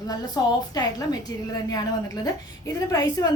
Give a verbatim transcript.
നല്ല സോഫ്റ്റ് ആയിട്ടുള്ള മെറ്റീരിയൽ തന്നെയാണ് വന്നിട്ടുള്ളത്. ഇതിന് പ്രൈസ്